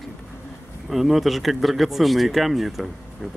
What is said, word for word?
Ну это же как драгоценные камни, это.